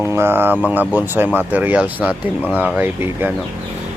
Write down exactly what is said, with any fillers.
uh, mga bonsai materials natin mga kaibigan, no?